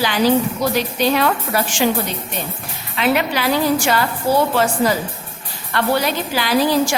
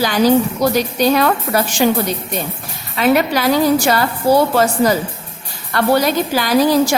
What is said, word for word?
Planning को देखते हैं और प्रोडक्शन को देखते हैं। Under planning in charge four personal. अब बोला कि प्लानिंग इंचार्ज